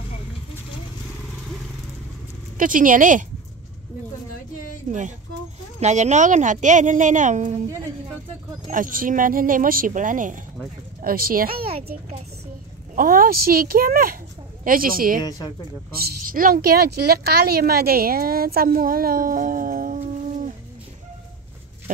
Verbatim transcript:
cái gì nhỉ đi nhỉ nào giờ nó còn hạt tía thế này nào ở chi mà thế này mới xì bữa nè ở xì à ô xì kia mà đây chỉ xì lông kia chỉ lấy cá liền mà để chăm mua lo